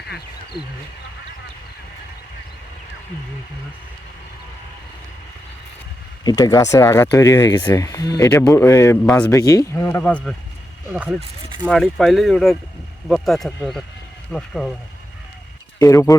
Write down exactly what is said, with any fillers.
এইভাবে এটা গাছের আগা তৈরি হয়ে গেছে। এটা বাঁচবে কি? হ্যাঁ ওটা বাঁচবে, ওটা খালি মাটি পাইলেই ওটা বত্তায় থাকবে, ওটা নষ্ট হবে না। এর উপর